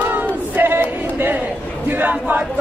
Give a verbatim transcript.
Güven Park